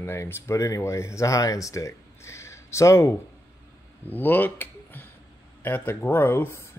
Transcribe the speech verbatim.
names. But anyway, it's a high-end stick. So look at the growth